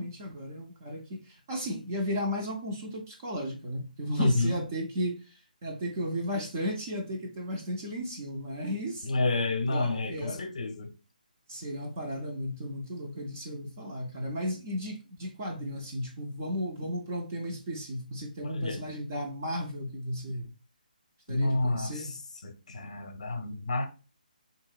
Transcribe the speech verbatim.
Agora é um cara que, assim, ia virar mais uma consulta psicológica, né? Porque você ia ter que, ia ter que ouvir bastante, ia ter que ter bastante lencinho, mas... É, não, é, é com certeza. Seria uma parada muito, muito louca de se ouvir falar, cara. Mas e de, de quadrinho, assim, tipo, vamos, vamos pra um tema específico. Você tem um Olha. personagem da Marvel que você gostaria Nossa, de conhecer? Nossa, cara, da Marvel...